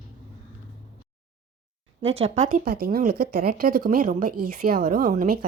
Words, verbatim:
இந்த சப்பாத்தி பார்த்திங்கன்னா உங்களுக்கு திரட்டுறதுக்குமே ரொம்ப ஈஸியாக வரும். ஒன்றுமே